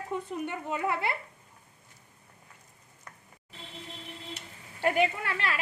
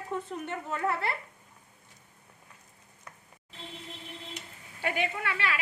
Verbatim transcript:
খুব সুন্দর গোল হবে। দেখুন আমি